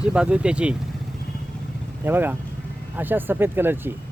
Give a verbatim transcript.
जी बाजू त्याची हे बघा अशा सफेद कलरची